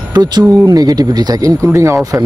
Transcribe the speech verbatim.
প্রচুর নেগেটিভিটি থাকে, including our family.